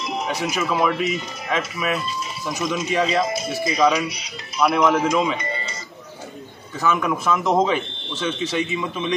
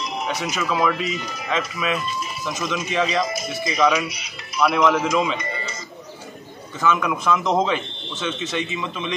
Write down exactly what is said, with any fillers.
Essential commodity act में संशोधन किया गया, जिसके कारण आने वाले दिनों में किसान का नुकसान तो हो गई, उसे उसकी सही कीमत तो मिलेगी।